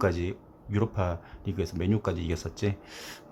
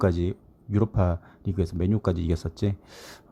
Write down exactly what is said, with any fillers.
맨유까지 유로파 리그에서 맨유까지 이겼었지.